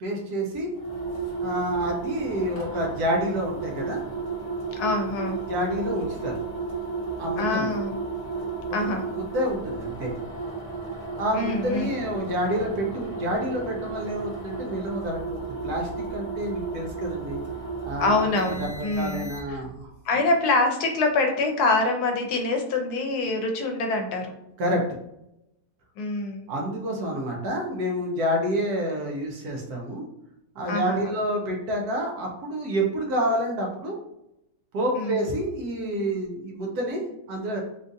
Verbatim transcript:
Paste చేసి అది ఒక జాడీలో ఉంటాయి కదా, జాడీలో ఉంచుతారు. ముద్ద ఉంటుంది అంతే. ఆ ముద్దని జాడీలో పెట్టి జాడీలో పెట్టడం వల్ల ఏమవుతుందంటే నిల్వ కలుగుతుంది. ప్లాస్టిక్ అంటే మీకు తెలుసు కదండి. అవునవును. అయినా ప్లాస్టిక్ లో పెడితే కారం అది తినేస్తుంది, రుచి ఉండదు అంటారు. కరెక్ట్. అందుకోసం అనమాట మేము జాడీయే యూజ్ చేస్తాము. ఆ జాడీలో పెట్టాక అప్పుడు ఎప్పుడు కావాలంటే అప్పుడు పోపు వేసి ఈ ఈ ముద్దని అందులో